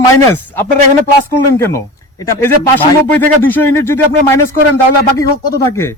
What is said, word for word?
Minus আপনারা এখানে plus করলেন কেন? এটা এই যে পাঁচশো নব্বই থেকে দুইশো ইউনিট যদি আপনি মাইনাস করেন তাহলে বাকি কত থাকে?